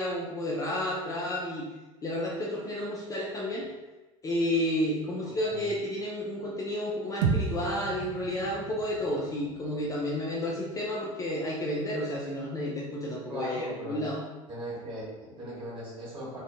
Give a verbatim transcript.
un poco de rap, trap y la verdad es que otros géneros musicales también, eh, con música que, que tiene un, un contenido un poco más espiritual y en realidad un poco de todo, sí, como que también me vendo al sistema porque hay que vender, o sea, si no nadie te escucha tampoco vaya a llegar a ningún Claro, lado. tiene que, tiene que vender eso